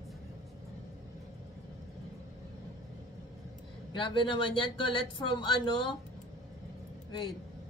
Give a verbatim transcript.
Grabe naman yan. Colette from ano? Wait.